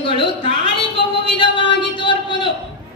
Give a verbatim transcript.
ತಾಳಿ ಬಹು ವಿಧವಾಗಿ ತೋರ್ಪುದು